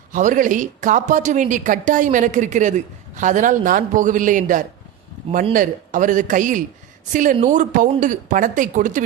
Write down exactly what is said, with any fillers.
அவர்களை காப்பாற்ற வேண்டிய கட்டாயம் எனக்கு இருக்கிறது, அதனால் நான் போகவில்லை என்றார். மன்னர் அவரது கையில் சில நூறு பவுண்டு பணத்தை கொடுத்து